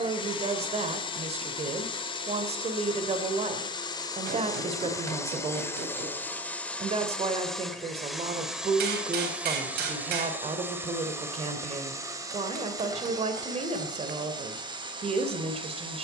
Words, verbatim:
Who does that, Mister Bibb, wants to lead a double life, and that is reprehensible. And that's why I think there's a lot of bully good fun to be had out of a political campaign. Why, I thought you would like to meet him, said Oliver. He is an interesting